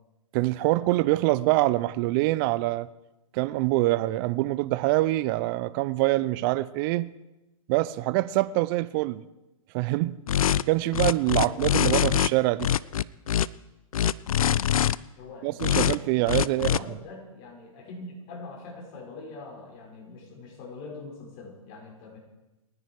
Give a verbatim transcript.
كان الحوار كله بيخلص بقى على محلولين، على كام أنبو أنبول مضاد حيوي، على كام فايل مش عارف إيه، بس وحاجات ثابتة وزي الفل، فاهم؟ ما كانش في بقى العقليات اللي بره في الشارع دي. هو أنت أصلا شغال في إيه؟ عيادة إيه أصلا؟ ده يعني اكيد مش بتقابله عشان الصيدليه يعني مش مش صيدليه ضمن سلسله، يعني انت